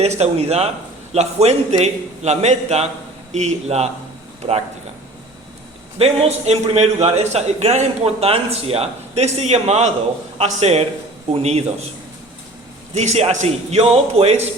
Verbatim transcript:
de esta unidad, la fuente, la meta y la práctica. Vemos en primer lugar esa gran importancia de este llamado a ser unidos. Dice así: yo pues,